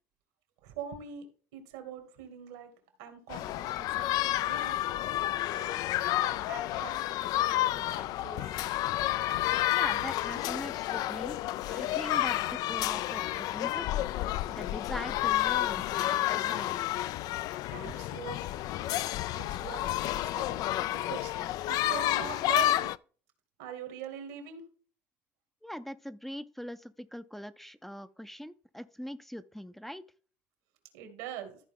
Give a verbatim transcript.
For me, it's about feeling like I'm contributing something meaningful to the world, not just participating in it. Yeah, that resonates with me. The thing that took over for isn't it? The desire to learn and connect. Are you really living? Yeah, that's a great philosophical collect- uh, question. It makes you think, right? It does.